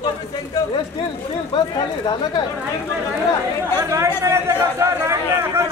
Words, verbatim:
Steel steel बस खाली झालं काय?